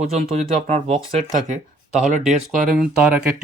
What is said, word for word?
পর্যন্ত যদি আপনার বক্স সেট থাকে তাহলে দেড় স্কোয়ার এম এম তার এক একটি